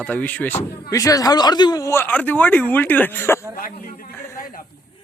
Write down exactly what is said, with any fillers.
आता विश्वेश विश्वेश हळू अर्धी अर्धी वडी उलटी